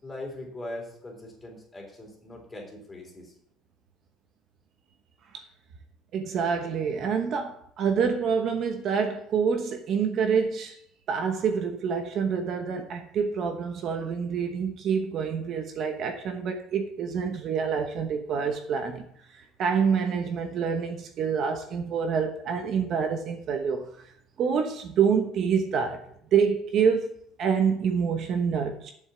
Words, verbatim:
Life requires consistent actions, not catchy phrases. Exactly. And the other problem is that courts encourage passive reflection rather than active problem solving. Reading keep going feels like action, but it isn't real action, requires planning, time management, learning skill, asking for help, and embarrassing failure. Courts don't teach that. They give an emotion nudge.